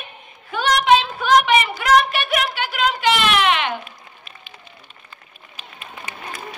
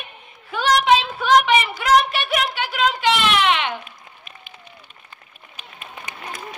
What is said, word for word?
Хлопаем, хлопаем, громко, громко, громко.